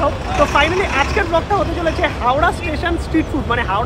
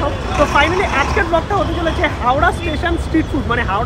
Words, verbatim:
তো ফাইনালি আজকের ব্লগটা হতে চলেছে হাওড়া স্টেশন স্ট্রিট ফুড, মানে হাওড়া